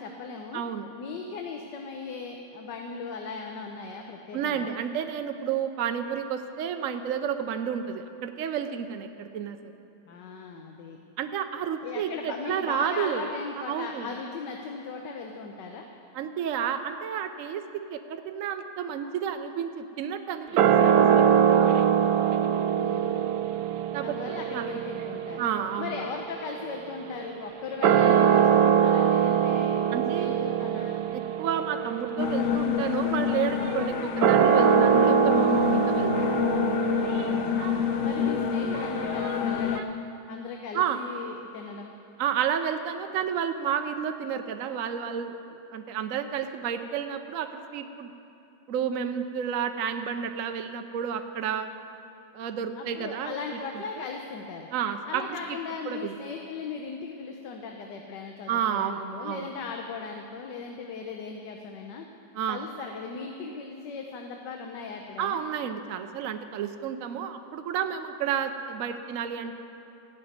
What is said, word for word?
చెప్పలేము. అవును. మీకని ఇష్టమయ్యే బండ్లు అలా ఏమన్నా ఉన్నాయా ప్రత్యేకంగా? ఉన్నాయండి. అంటే నేనిప్పుడు పానీపూరికొస్తే మా ఇంటి దగ్గర ఒక బండుంటది. అక్కడికే వెళ్లి తింటాను ఎక్కడ తిన్నా సరే. ఆ! అది. అంటే ఆ రుచి ఎక్కడ బ ఇక్కడెక్కడ మీకు బాగా రాదు. అలవాటైన చోట, అవును. ఆ రుచి నచ్చిన చోట వెళ్తూ ఉంటారా? అంతే. ఆహ్, అంటే ఆ టేస్ట్ ఇంకెక్కడ తిన్నా అంత మంచిగా అనిపించదు. తిన్నట్టు అనిపించదు. సాటిస్ఫాక్షన్ రాదు. హ్మ్. కాబట్టి అందువల్ల అక్కడికి చాలా వెళ్లి తింటూ ఉంటారు. ఆ! మరి అవును. ఎవరితో కలిసి వెళ్తూ ఉంటారు? ఒక్కరు వెళ్ళడానికి ఇష్టపడతారా? లేదంటే అంటే స్నేహితులతోనా? ఎక్కువ మా తమ్ముడితో వెళ్తూ ఉంటాను. వాడు లేడనుకోండి ఇంకొక్కదాన్నే వెళ్తాను. లేకపోతే మా మమ్మీతో వెళ్తూ ఉంటాను. మరి మీ స్నేహితులందరూ కలిసి వెళ్ళడం, అందరూ ఆ! కలిసి తినడం. ఆ! అలా వెళ్తాను. కానీ వాళ్ళు మా వీధిలో తినరు కదా! వాళ్ళు వాళ్ళు అంటే అందరం కలిసి బయటికెళ్ళినప్పుడు అక్కడ స్ట్రీట్ ఫుడ్ ఇప్పుడు మేము ఇలా ట్యాంక్ బండ్ అట్లా వెళ్ళినప్పుడు అక్కడ ఆహ్, దొరుకుతాయి అప్పుడు కదా! అలాంటి స్ట్రీట్ చోట్ల ఫుడ్. కలిసి తింటారు. ఆ! అలా అక్కడ స్ట్రీట్ కాకుండా ఫుడ్ కూడా మీ తింటాం. స్నేహితుల్ని మీరు ఇంటికి పిలుస్తూ ఉంటారు కదా! ఎప్పుడైనా ఆ! అవును. చదువుకోవడానికో, అవును. లేదంటే ఆడుకోవడానికో, లేదంటే వేరే దేనికోసమైనా ఆ! కలుస్తారు కదా! మీ ఇంటికి పిలిచే సందర్భాలున్నాయా ఆ! ఎప్పుడైనా? ఉన్నాయండి. చాలా సార్లు అంటే కలుస్తూ ఉంటాము. అప్పుడు కూడా మేము ఇక్కడ తి బయట తినాలి అంటే